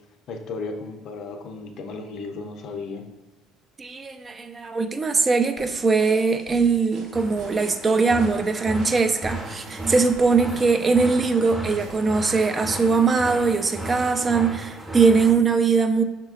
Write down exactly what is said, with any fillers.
la historia comparada con el tema de los libros, no sabía. Sí, en la, en la última serie que fue el, como la historia de amor de Francesca, se supone que en el libro ella conoce a su amado, ellos se casan, tienen una vida muy